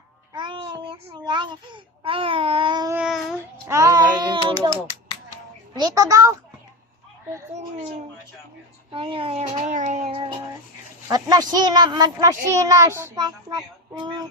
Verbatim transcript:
Dito daw. Mat nasinas, mat nasinas.